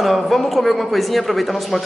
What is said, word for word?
Não, vamos comer alguma coisinha, aproveitar nosso